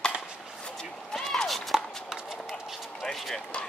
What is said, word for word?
Nice shit.